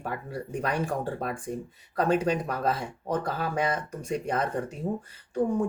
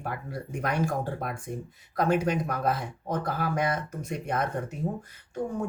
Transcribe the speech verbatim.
partner divine counter part से commitment मांगा है और कहा मैं तुमसे प्यार करती हूँ, तो